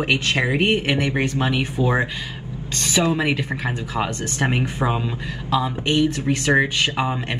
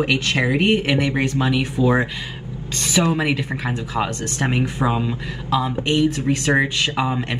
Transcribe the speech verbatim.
a charity, and they raise money for so many different kinds of causes, stemming from um, AIDS research um, and